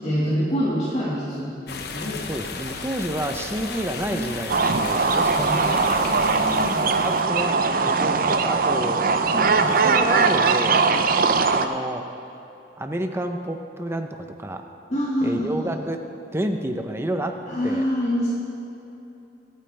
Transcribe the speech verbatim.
えっと、日本の機械の一つだったんですよね。そうですね。当時は シーディー がない時代です。あとは、あと、アメリカンポップなんとかとか、えー、洋楽にじゅうとかね、いろいろあって。